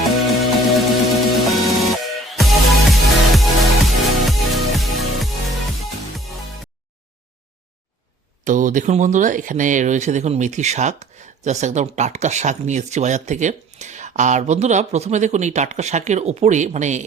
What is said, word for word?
তো দেখুন বন্ধুরা, এখানে রয়েছে দেখুন মেথি শাক, জাস্ট একদম টাটকা শাক নিয়ে এসেছি বাজার থেকে। আর বন্ধুরা প্রথমে দেখুন এই টাটকা শাকের ওপরে মানে